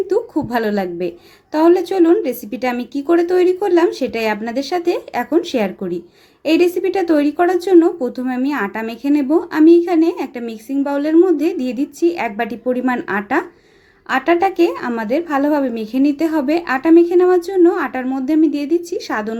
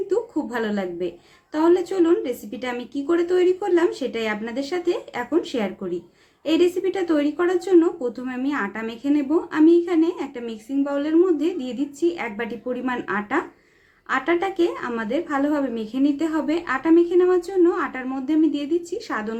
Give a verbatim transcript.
কিন্তু খুব ভালো লাগবে। তাহলে চলুন রেসিপিটা আমি কি করে তৈরি করলাম সেটাই আপনাদের সাথে এখন শেয়ার করি। এই রেসিপিটা তৈরি করার জন্য প্রথমে আমি আটা মেখে নেব। আমি এখানে একটা মিক্সিং বাউলের মধ্যে দিয়ে দিচ্ছি এক বাটি পরিমাণ আটা। আটাটাকে আমাদের ভালোভাবে মেখে নিতে হবে। আটা মেখে নেওয়ার জন্য আটার মধ্যে আমি দিয়ে দিচ্ছি স্বাদ